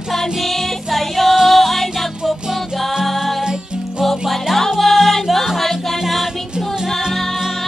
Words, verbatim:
Kami sa'yo ay nagpupugay, O Palawan, mahal ka naming tunay.